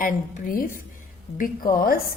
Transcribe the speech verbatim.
and brief because